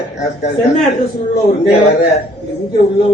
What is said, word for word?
Chennai address உள்ளவருக்கு இங்க உள்ள